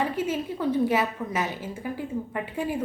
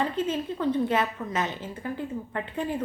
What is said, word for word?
దానికి దీనికి కొంచెం గ్యాప్ ఉండాలి, ఎందుకంటే ఇది పట్టిక అనేది